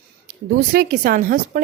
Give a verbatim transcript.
दूसरे किसान हंस पड़े।